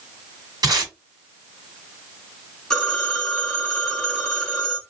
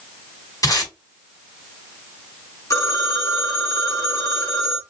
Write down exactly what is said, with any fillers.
(no speech)